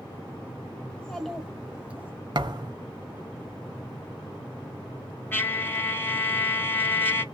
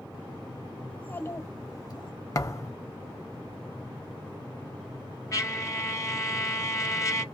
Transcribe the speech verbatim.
Aduh.